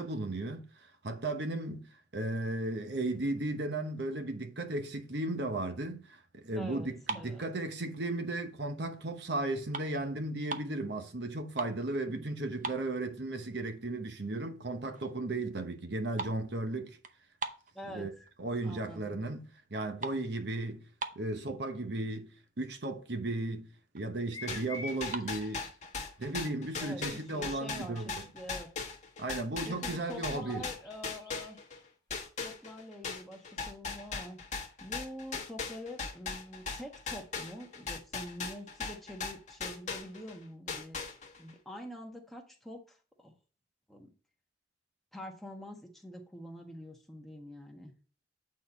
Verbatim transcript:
bulunuyor. Hatta benim e, A D D denen böyle bir dikkat eksikliğim de vardı. E, bu Evet, dik- evet. dikkat eksikliğimi de kontak top sayesinde yendim diyebilirim. Aslında çok faydalı ve bütün çocuklara öğretilmesi gerektiğini düşünüyorum. Kontak topun değil tabii ki. Genel jonglörlük e, Evet. Aynen. oyuncaklarının yani poi gibi, e, sopa gibi, üç top gibi ya da işte diabolo gibi ne bileyim bir sürü Evet, bir çeşidi sürü olan şey bir var, durum. çeşitli, evet. Aynen bu çok Peki güzel bir hobi. toplar, eee, toplarla ilgili başka sorum var. Bu topları ım, tek top mu yoksa multi de çevir, çevrilebiliyor mu? Eee, aynı anda kaç top oh, ım, performans içinde kullanabiliyorsun diyeyim yani.